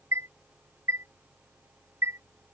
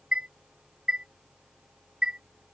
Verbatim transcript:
(no speech)